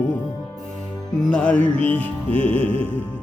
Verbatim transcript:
날 위해